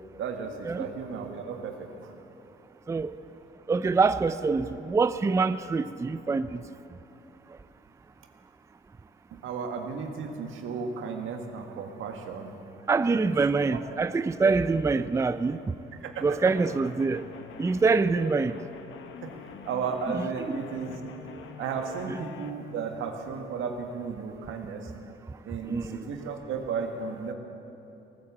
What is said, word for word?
That's just it. Yeah. We're human. We are not perfect. So, okay, last question is what human trait do you find beautiful? Our ability to show kindness and compassion. How do you read my mind? I think you started reading mind now, Abi. Because kindness was there. You started reading mind. Our as in it is. I have seen people that have shown other people you know, kindness in Mm. situations whereby you know,